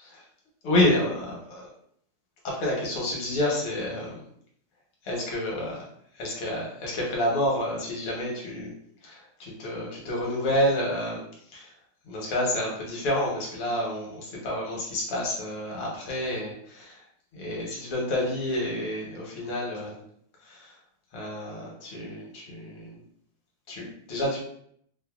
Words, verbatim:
Oui, euh, après la question subsidiaire, c'est euh, est-ce que euh, est-ce que est-ce qu'après la mort, euh, si jamais tu, tu te, tu te renouvelles, euh, dans ce cas-là, c'est un peu différent parce que là, on ne sait pas vraiment ce qui se passe euh, après. Et, et si tu donnes ta vie et, au final, euh, euh, tu, tu, tu- déjà, tu